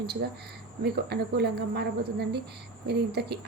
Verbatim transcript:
మంచిగా మీకు అనుకూలంగా మారబోతుందండి. మీరు ఇంతకీ